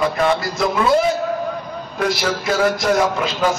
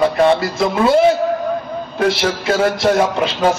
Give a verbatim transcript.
आम्ही जमलोय ते शेतकऱ्यांच्या या प्रश्नासाठी